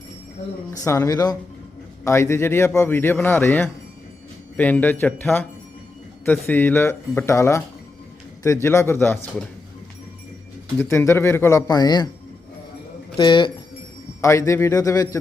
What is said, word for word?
ਕਿਸਾਨ ਵੀਰੋ ਅੱਜ ਦੀ ਜਿਹੜੀ ਆਪਾਂ ਵੀਡੀਓ ਬਣਾ ਰਹੇ ਆ ਪਿੰਡ ਚੱਠਾ ਤਹਿਸੀਲ ਬਟਾਲਾ ਤੇ ਜ਼ਿਲ੍ਹਾ ਗੁਰਦਾਸਪੁਰ ਜਤਿੰਦਰ ਵੀਰ ਕੋਲ ਆਪਾਂ ਆਏ ਆ ਤੇ ਅੱਜ ਦੀ ਵੀਡੀਓ ਦੇ ਵਿੱਚ